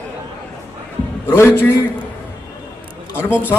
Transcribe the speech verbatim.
रोहितजी, अनुपम साहब